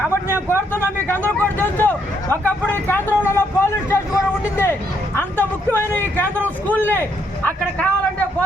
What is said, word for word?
కాబట్టి నేను కోరుతున్నా మీకు అందరూ కూడా తెలుసు, ఒకప్పుడు ఈ కేంద్రంలో పోలీస్ స్టేషన్ కూడా ఉండింది. అంత ముఖ్యమైన ఈ కేంద్రం స్కూల్ని అక్కడ కావాలంటే